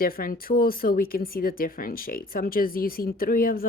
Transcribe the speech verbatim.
different tools so we can see the different shades. I'm just using three of